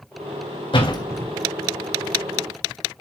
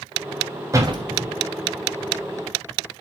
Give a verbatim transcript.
(no speech)